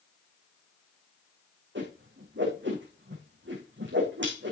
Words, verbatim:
(no speech)